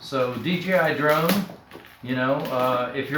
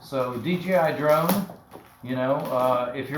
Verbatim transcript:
So D J I drone, you know, uh, if you're